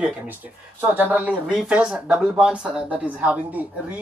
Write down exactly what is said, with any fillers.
chemistry. So generally rephase double bonds uh, that is having the re